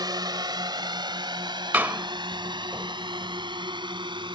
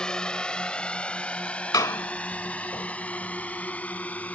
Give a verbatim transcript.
(no speech)